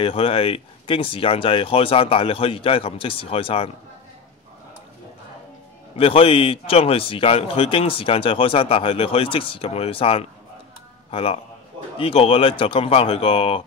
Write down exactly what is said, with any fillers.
佢係經時間制開山，但係你可以而家係撳即時開山。你可以將佢時間，佢經時間制開山，但係你可以即時撳佢閂，係啦。呢個嘅咧就跟翻佢個